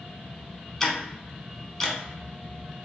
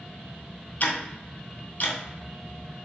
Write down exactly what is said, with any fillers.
(no speech)